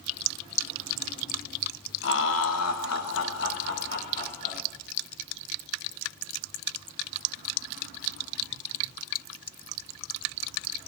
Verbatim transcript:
(no speech)